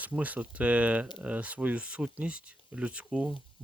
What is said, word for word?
осмислити свою сутність людську,